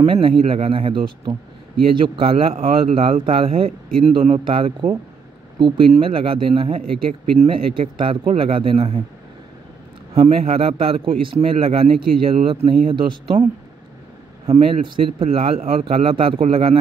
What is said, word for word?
हमें नहीं लगाना है दोस्तों। ये जो काला और लाल तार है, इन दोनों तार को टू पिन में लगा देना है। एक एक पिन में एक एक तार को लगा देना है। हमें हरा तार को इसमें लगाने की ज़रूरत नहीं है दोस्तों, हमें सिर्फ लाल और काला तार को लगाना है।